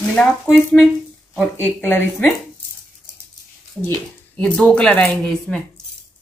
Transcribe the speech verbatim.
मिला आपको इसमें, और एक कलर इसमें, ये ये दो कलर आएंगे इसमें।